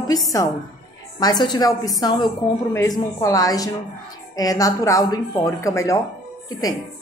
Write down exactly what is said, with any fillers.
opção. Mas se eu tiver opção, eu compro mesmo o colágeno é, natural do Empório, que é o melhor que tem.